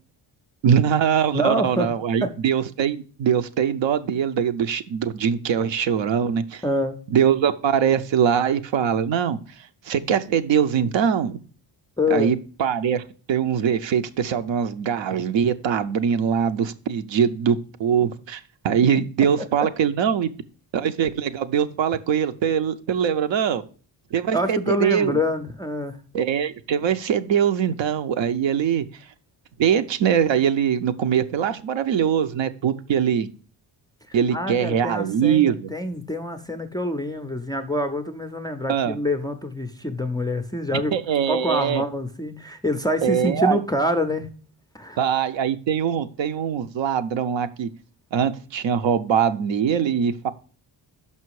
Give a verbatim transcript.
Não, não, Não? não, não. Aí Deus tem, Deus tem dó dele, do, do, do Jim Carrey chorão, né? Ah, Deus aparece lá e fala: Não, você quer ser Deus então? Aí ah. parece ter uns efeitos especiais, de umas gavetas abrindo lá dos pedidos do povo. Aí Deus fala com ele: Não, e- aí você vê que legal. Deus fala com ele: Você, você não lembra, não? Você vai Acho que ser eu tô Deus. lembrando. Ah, É, você vai ser Deus então. Aí ele sente, né? Aí ele, no começo, ele acha maravilhoso, né? Tudo que ele, que ele Ah, quer cara, tem a cena, realiza. tem, tem uma cena que eu lembro, assim, agora, agora eu tô começando a lembrar que ele Ah, levanta o vestido da mulher, assim, já viu? Só com a é, mão, assim, ele sai se sentindo o é. cara, né? Aí, aí tem um, tem uns ladrão lá que antes tinha roubado nele e fa-